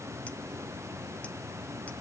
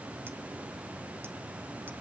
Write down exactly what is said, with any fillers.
(no speech)